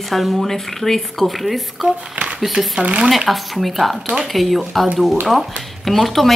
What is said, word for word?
salmone fresco fresco. Questo è salmone affumicato che io adoro, è molto